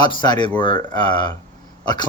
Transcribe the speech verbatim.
lopsided were uh, a